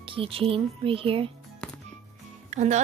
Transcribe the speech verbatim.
keychain right here. On the